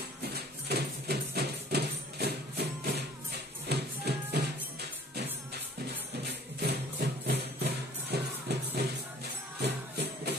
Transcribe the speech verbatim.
(no speech)